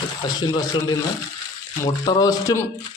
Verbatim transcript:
അശ്വിൻ റെസ്റ്റോറൻറ്റിൽ നിന്ന് മുട്ട റോസ്റ്റും